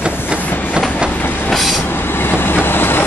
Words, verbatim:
(no speech)